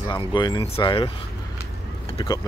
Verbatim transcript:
I'm going inside to pick up